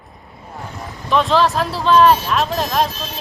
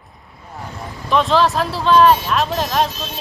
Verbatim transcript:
તો જો સંધુભાઈ આપણે રાજકોટની